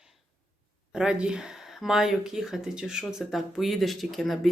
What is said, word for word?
раді майок їхати, чи що це так, поїдеш тільки на бензин.